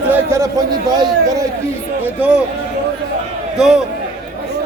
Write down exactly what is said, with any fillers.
Kara pani bai, kara ki, do, do.